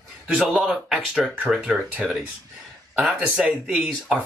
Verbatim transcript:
There's a lot of extracurricular activities. And I have to say these are